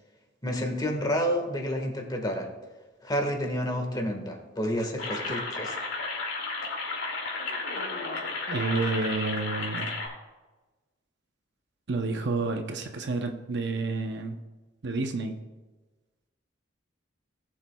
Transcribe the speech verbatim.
Me sentí honrado de que las interpretara. Harry tenía una voz tremenda, podía hacer cualquier cosa. Eh, lo dijo el que es la casa de, de, de Disney.